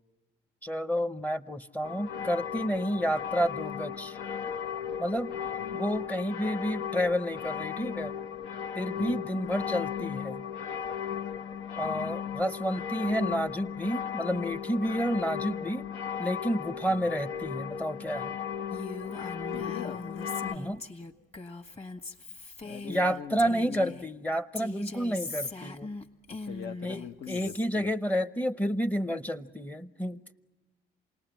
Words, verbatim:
चलो मैं पूछता हूँ, करती नहीं यात्रा दो गज। मतलब वो कहीं भी भी ट्रेवल नहीं कर रही, ठीक है, फिर भी दिन भर चलती है। और रसवंती है नाजुक भी, मतलब मीठी भी है और नाजुक भी, लेकिन गुफा में रहती है। बताओ क्या है। You are now listening हाँ। to your girlfriend's favorite यात्रा नहीं करती, यात्रा बिल्कुल नहीं करती वो। तो यात्रा ए, बिल्कुल नहीं एक ही करती। जगह पर रहती है, फिर भी दिन भर चलती है।